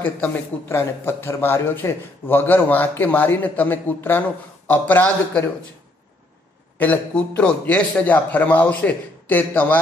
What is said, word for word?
કે તમે કૂતરાને પથ્થર માર્યો છે, વગર વાંકે મારીને તમે કૂતરાનો અપરાધ કર્યો છે, એટલે કૂતરો જે સજા ફરમાવશે તે તમારા